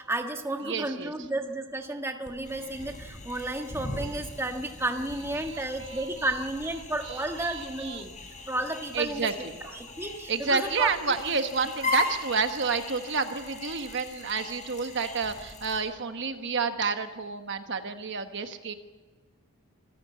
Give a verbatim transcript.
I just want to Yes, yes. conclude this discussion that only by saying that online shopping is can be convenient. Uh, it's very convenient for all the human beings, for all the people in the Exactly. society because Exactly, and one, of yes, one thing that's true. As you, I totally agree with you. Even as you told that uh, uh, if only we are there at home and suddenly a guest came